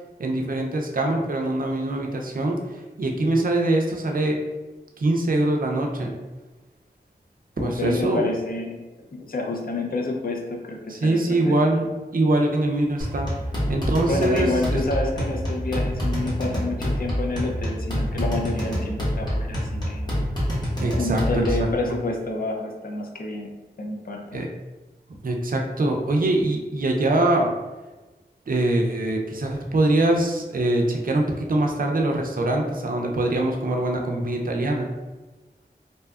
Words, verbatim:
en diferentes camas, pero en una misma habitación. Y aquí me sale de esto, sale quince euros la noche. Pues pero eso... parece, se ajusta en el presupuesto, creo que sí. Sí, igual, igual en el mismo está. Entonces... Bueno, igual tú sabes que en estos viajes uno pasa mucho tiempo en el hotel, sino que la mayoría del tiempo está afuera, así que... Exacto, exacto. El presupuesto va a estar más que bien de mi parte. Eh, exacto. Oye, y, y allá... Eh, quizás podrías eh, chequear un poquito más tarde los restaurantes a donde podríamos comer buena comida italiana.